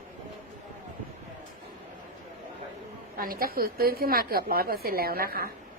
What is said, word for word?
ตอนนี้ก็คือตื้นขึ้นมาเกือบร้อยเปอร์เซ็นต์แล้วนะคะ